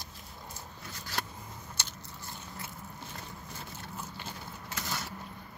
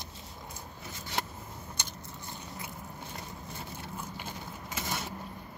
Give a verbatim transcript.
(no speech)